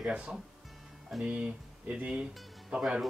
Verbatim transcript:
गर्छौं। अनि यदि तपाईहरु